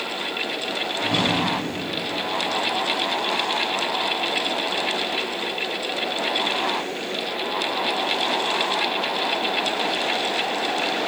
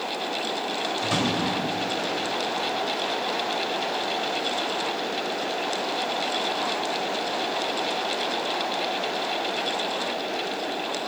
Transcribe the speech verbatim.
(no speech)